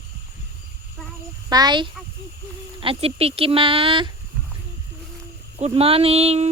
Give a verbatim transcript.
ไปอาจิปิกิมา Good morning